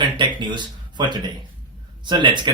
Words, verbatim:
and tech news for today. So let's get